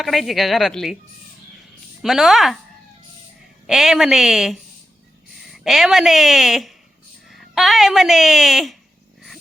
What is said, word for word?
पकडायची का घरातली म्हणो ए म्हणे ए म्हणे आय म्हणे